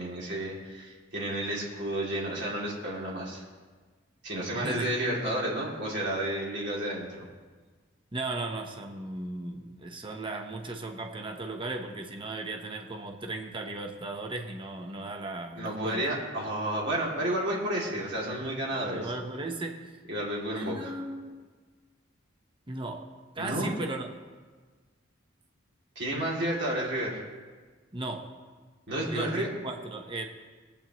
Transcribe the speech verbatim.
ese, tienen el escudo lleno, o sea, no les cabe una más. Si no se man es de Libertadores, ¿no? O será de ligas de adentro. No, no, no, son, son las, muchos son campeonatos locales porque si no debería tener como treinta Libertadores y no, no da la, la No cuenta. podría. Ah, bueno, pero igual voy por ese, o sea, son muy ganadores. ¿Igual parece? Igual voy por Boca. Mm, no, casi, pero ¿No? no. Tiene más Libertadores River. No, ¿No es, no es River tiene River? cuatro. Eh,